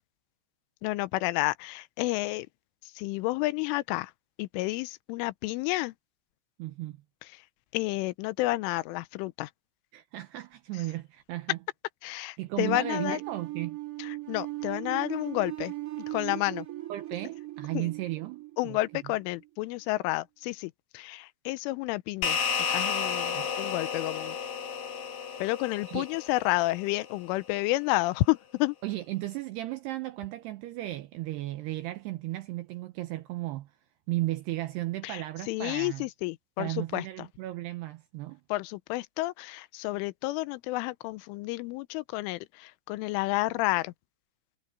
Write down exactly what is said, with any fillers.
No, no, para nada. Eh, si vos venís acá y pedís una piña, Ujú. eh, no te van a dar la fruta. Muy gra- Ajá. ¿Y Te como una van a dar, bebida o qué? no, te van a dar un golpe con la mano. ¿Golpe? Ay, Un, ¿en serio? un Ok. golpe con el puño cerrado. Sí, sí. Eso es una piña. Acá es un, un golpe común. Pero con el Oye, puño cerrado es bien, un golpe bien dado. oye, entonces ya me estoy dando cuenta que antes de, de, de ir a Argentina sí me tengo que hacer como mi investigación de palabras Sí, para, sí, sí, por para no tener supuesto. problemas, ¿no? Por supuesto, sobre todo no te vas a confundir mucho con el, con el agarrar.